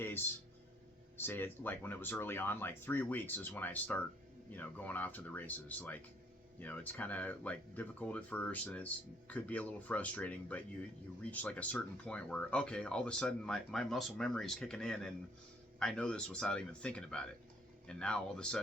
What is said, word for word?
case, say it like when it was early on, like three weeks is when I start, you know, going off to the races. Like, you know, it's kind of like difficult at first, and it's could be a little frustrating, but you you reach like a certain point where, okay, all of a sudden my, my muscle memory is kicking in, and I know this without even thinking about it. And now all of a sudden